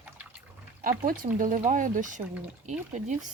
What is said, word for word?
а потім доливаю дощову. І тоді все.